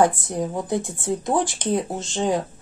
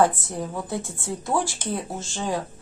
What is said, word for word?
Вот эти цветочки уже